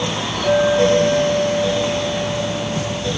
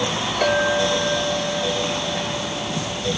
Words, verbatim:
(no speech)